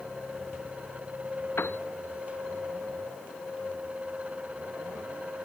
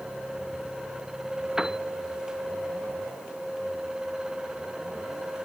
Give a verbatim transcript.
(no speech)